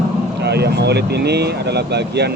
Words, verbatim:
Uh, yang maulid ini adalah bagian